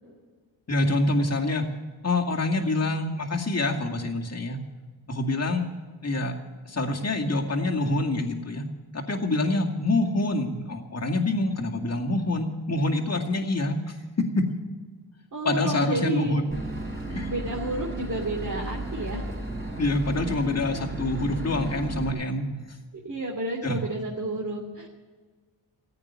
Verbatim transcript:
Ya contoh misalnya, eee, orangnya bilang, "Makasih ya," kalau bahasa Indonesianya. Aku bilang, ya seharusnya jawabannya nuhun ya gitu ya, tapi aku bilangnya muhun, o orangnya bingung kenapa bilang muhun, muhun itu artinya iya. Padahal Oh, seharusnya jadi nuhun. beda huruf juga beda arti ya? Iya, padahal cuma beda satu huruf doang, M sama N. Iya, padahal cuma Ya. beda satu huruf.